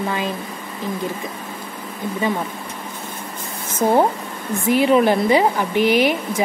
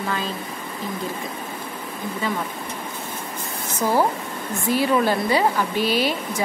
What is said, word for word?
nine இங்க இருக்கு இப்படிதான் மாறும். ஸோ ஜீரோலேருந்து அப்படியே